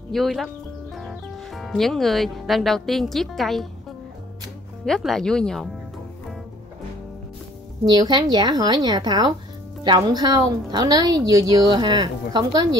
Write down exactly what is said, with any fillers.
vui lắm. Những người lần đầu tiên chiết cây rất là vui nhộn. Nhiều khán giả hỏi nhà Thảo rộng không? Thảo nói vừa vừa hà, không có nhiều.